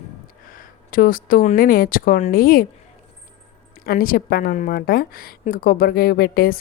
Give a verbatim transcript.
చూస్తూ ఉండి నేర్చుకోండి అని చెప్పాను అనమాట. ఇంకా కొబ్బరికాయ పెట్టేసి